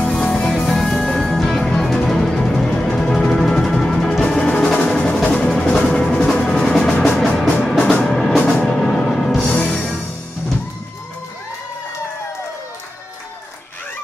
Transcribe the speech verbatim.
(no speech)